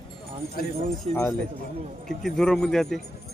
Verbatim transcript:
आले किती दुरामध्ये आहे ते